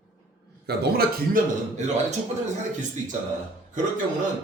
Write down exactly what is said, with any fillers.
그러니까 너무나 길면은 예를 들어 첫 번째는 상당히 길 수도 있잖아. 그럴 경우는